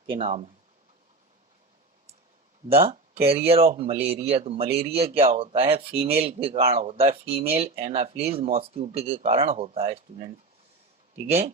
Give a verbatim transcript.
के नाम है। द कैरियर ऑफ मलेरिया, तो मलेरिया क्या होता है, फीमेल के कारण होता है, फीमेल एनाफिलीज मॉस्किटो के कारण होता है स्टूडेंट, ठीक है।